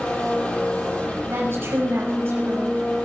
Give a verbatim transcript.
That is true, Matthew, said Billy.